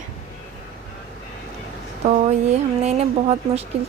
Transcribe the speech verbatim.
तो ये हमने इन्हें बहुत मुश्किल